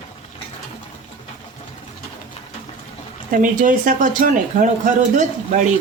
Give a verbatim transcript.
તમે જોઈ શકો છો ને ઘણું ખરું દૂધ બળી